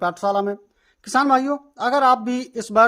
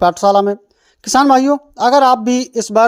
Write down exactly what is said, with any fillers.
पाठशाला में। किसान भाइयों, अगर आप भी इस बार